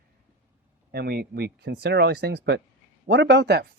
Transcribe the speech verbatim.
and we, we consider all these things, but what about that